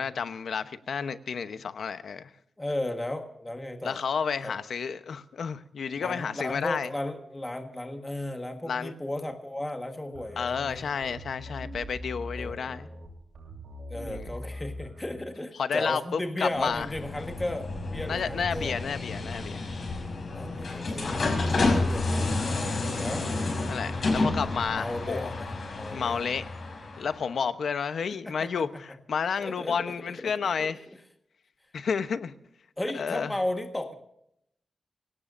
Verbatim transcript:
น่าจำเวลาผิดน่าหนึ่งตีหนึ่งตีสองนั่นแหละเออเออแล้วแล้วไงต่อแล้วเขาก็ไปหาซื้อเอออยู่ดีก็ไปหาซื้อมาได้ร้านร้านร้านเออร้านพวกนี้ปัวสับปัวร้านโชห่วยเออใช่ใช่ใช่ไปไปดิวไปดิวได้เออโอเคพอได้เล่าปุ๊บกลับมาน่าจะน่าเบียร์น่าเบียร์น่าเบียร์นั่นแหละแล้วพอกลับมาเมาเละแล้วผมบอกเพื่อนว่าเฮ้ยมาอยู่มานั่งดูบอลเป็นเพื่อนหน่อยเฮ้ยถ้าเมานี่ตก